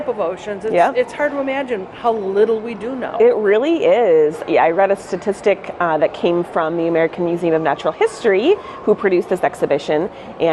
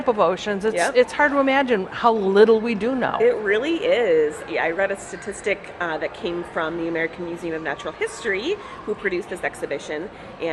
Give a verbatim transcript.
of oceans. It's, yeah. it's hard to imagine how little we do know. It really is. Yeah, I read a statistic uh, that came from the American Museum of Natural History, who produced this exhibition, and